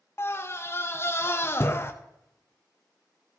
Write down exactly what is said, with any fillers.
(no speech)